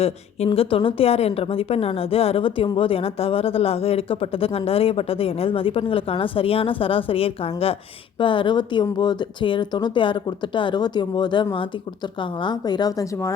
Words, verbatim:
இங்கு தொண்ணூற்றி ஆறு என்ற மதிப்பெண்ணானது அறுபத்தி ஒம்பது என தவறுதலாக எடுக்கப்பட்டது கண்டறியப்பட்டது எனில் மதிப்பெண்களுக்கான சரியான சராசரியை காண்க. இப்போ அறுபத்தி ஒம்பது சரி தொண்ணூற்றி ஆறு கொடுத்துட்டு அறுபத்தி ஒம்போதை மாற்றி கொடுத்துருக்காங்களாம். இப்போ இருபத்தஞ்சு மாணவர்கள்